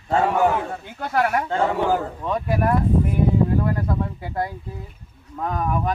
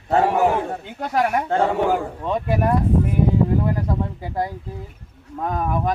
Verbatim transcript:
ఇంకోసారేనా? ఓకేనా? మీ విలువైన సమయం కేటాయించి మా ఆహ్వానం